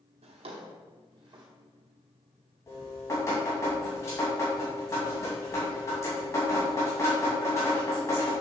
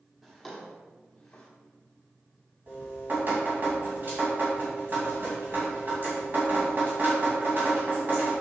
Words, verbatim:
(no speech)